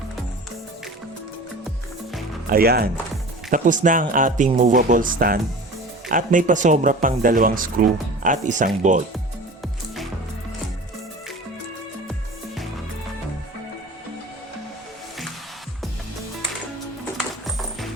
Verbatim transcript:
Ayan, tapos na ang ating movable stand at may pasobra pang dalawang screw at isang bolt.